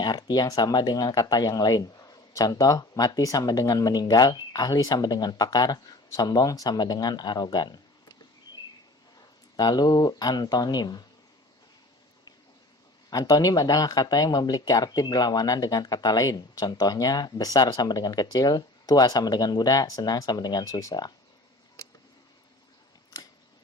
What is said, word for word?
arti yang sama dengan kata yang lain. Contoh, mati sama dengan meninggal, ahli sama dengan pakar, sombong sama dengan arogan. Lalu antonim. Antonim adalah kata yang memiliki arti berlawanan dengan kata lain. Contohnya, besar sama dengan kecil, tua sama dengan muda, senang sama dengan susah.